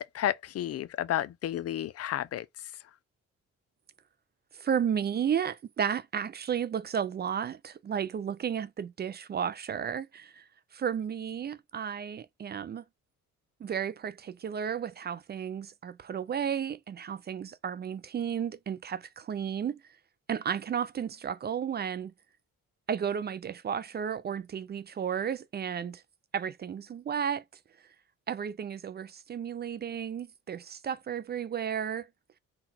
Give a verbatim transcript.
pet peeve about daily habits? For me, that actually looks a lot like looking at the dishwasher. For me, I am very particular with how things are put away and how things are maintained and kept clean. And I can often struggle when I go to my dishwasher or daily chores and everything's wet, everything is overstimulating, there's stuff everywhere.